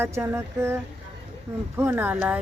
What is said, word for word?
अचानक फोन आला